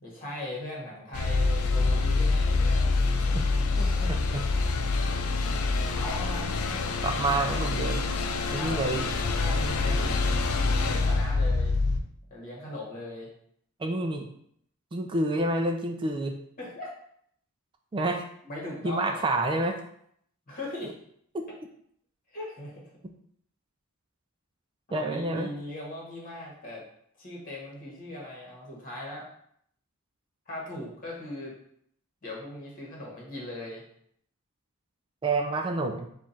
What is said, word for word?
ไม่ใช่เพื่อนหนังไทยกลับมาก็เหมือนเดิมนี่เลยเลยเลี้ยงขนมเลยไอ้นี่นี่กิ้งกือใช่ไหมเรื่องกิ้งกือใช่ไหมไม่ถูกที่มาขาใช่ไหมใช่ไหมใช่ไหมมีคำว่าพี่มากแต่ชื่อเต็มมันคือชื่ออะไรเอาสุดท้ายแล้วถ้าถูกก็คือเดี๋ยวพรุ่งนี้ซื้อขนมไปกินเลยแดงมาขนม